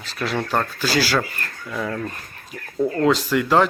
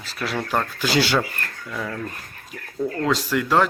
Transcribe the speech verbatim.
скажімо так, точніше, ось цей датчик.